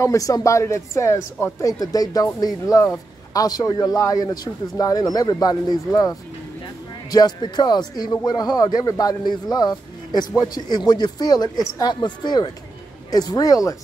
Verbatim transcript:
Tell me somebody that says or think that they don't need love, I'll show you a lie and the truth is not in them. Everybody needs love. That's right. Just because, even with a hug, everybody needs love. It's what you, when you feel it, it's atmospheric. It's realist.